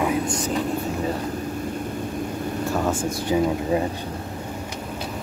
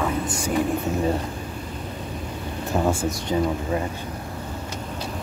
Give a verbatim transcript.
I didn't see anything to tell us its general direction.